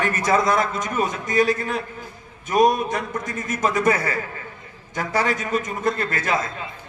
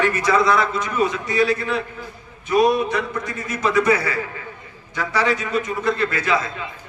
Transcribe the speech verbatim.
विचारधारा कुछ भी हो सकती है, लेकिन जो जनप्रतिनिधि पद पे है, जनता ने जिनको चुन करके भेजा है,